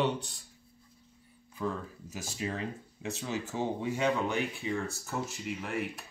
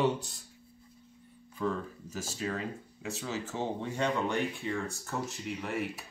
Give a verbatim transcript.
boats for the steering. That's really cool. We have a lake here. It's Cochiti Lake.